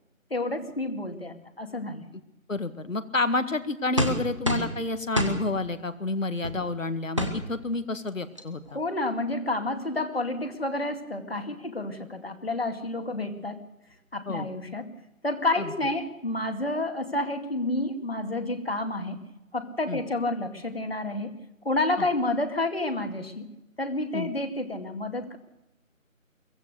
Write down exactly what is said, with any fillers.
तेवढंच मी बोलते आता, असं झालंय. बरोबर. मग कामाच्या ठिकाणी वगैरे तुम्हाला काही असा अनुभव आलाय का? कुणी मर्यादा ओलांडल्या, मग तिथं तुम्ही कसं व्यक्त होता? हो ना, म्हणजे कामात सुद्धा पॉलिटिक्स वगैरे असतं. काही नाही करू शकत. आपल्याला अशी लोकं भेटतात आपल्या हो, आयुष्यात. तर काहीच अगदी. नाही. माझं असं आहे, की मी माझं जे काम आहे, फक्त हं, त्याच्यावर लक्ष देणार आहे. कोणाला हं, काही मदत हवी आहे माझ्याशी, तर मी ते हं. देते त्यांना. मदत